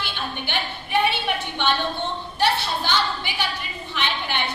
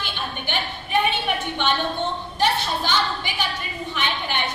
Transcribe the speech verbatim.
अंतर्गत रहने पट्टी वालों को दस हजार रुपए का ऋण मुहैया कराया